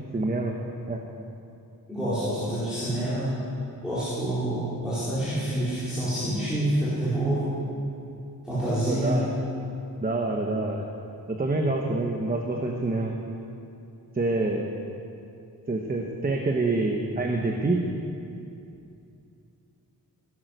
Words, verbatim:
Cinema? É. Gosto bastante de cinema, gosto bastante de filme de ficção científica, terror, Pô, fantasia. da, da hora, da hora. Eu também gosto, também gosto bastante de cinema. Você, você, você tem aquele I M D B?